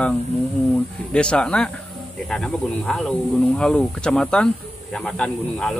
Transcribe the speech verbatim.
Nuhun. Desana? Desana mah Gunung Halu. Gunung Halu. Kecamatan? Kecamatan Gunung Halu.